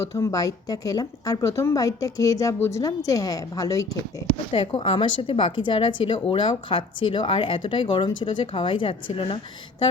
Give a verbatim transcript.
প্রথম বাইটটা খেলাম, আর প্রথম বাইটটা খেয়ে যা বুঝলাম যে হ্যাঁ ভালোই খেতে। দেখো আমার সাথে বাকি যারা ছিল ওরাও খাচ্ছিল, আর এতটাই গরম ছিল যে খাওয়াই যাচ্ছিল না। তার